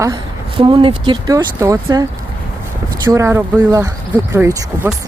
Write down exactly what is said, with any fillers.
А кому не втерпеш, то оце вчора робила викроєчку.